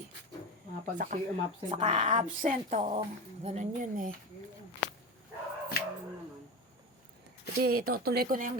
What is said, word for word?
Pag saka, absent saka absent, oh. Ganun yun eh. Kasi itutuloy ko na yung